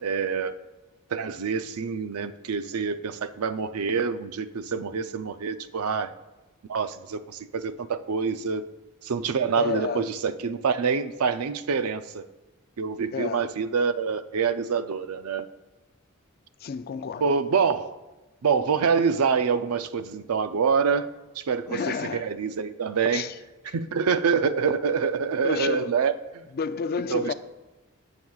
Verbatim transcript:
é, trazer, assim, né? Porque você pensar que vai morrer, um dia que você morrer, você morrer, tipo, ai, nossa, mas eu consigo fazer tanta coisa. Se não tiver nada é. depois disso aqui, não faz nem, não faz nem diferença. Eu vivi é. uma vida realizadora, né? Sim, concordo. Bom, bom, vou realizar aí algumas coisas então agora. Espero que você se realize aí também. né? Depois a gente então,